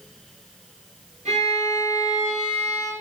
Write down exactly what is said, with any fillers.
(no speech)